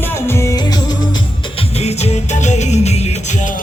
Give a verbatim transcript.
విజేతలై నిలిచా